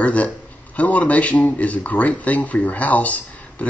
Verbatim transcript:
that home automation is a great thing for your house, but